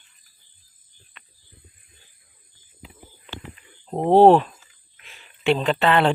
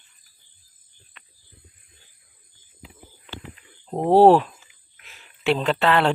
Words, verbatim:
โอ้เต็มกระตาแล้ว